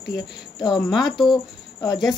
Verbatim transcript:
है। तो माँ तो जैसे